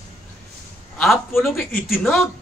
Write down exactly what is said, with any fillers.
आप बोलोगे इतना